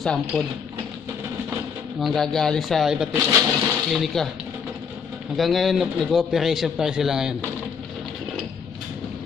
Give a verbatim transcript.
sampod mga gagaling sa iba't ibang klinika. Hanggang ngayon nag-ooperation pa sila ngayon.